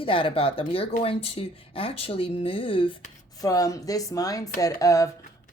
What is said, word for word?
that about them. You're going to actually move from this mindset of,